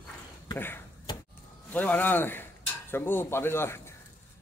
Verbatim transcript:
哎，昨天晚上全部把这个